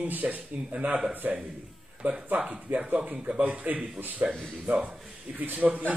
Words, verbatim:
incest in another family. But fuck it, we are talking about Oedipus family, no. If it's not